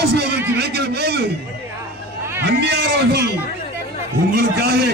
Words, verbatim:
பேசுவதற்கு நினைக்கிற போது அந்நியாரர்கள் உங்களுக்காக